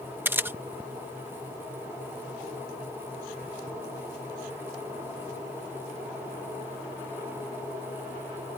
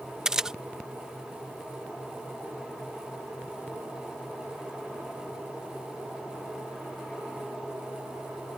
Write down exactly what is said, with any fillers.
(no speech)